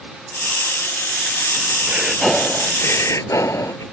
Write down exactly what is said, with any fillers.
(no speech)